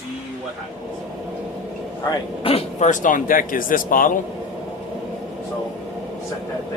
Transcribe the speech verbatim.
see what happens. All right, first on deck is this bottle. So set that there.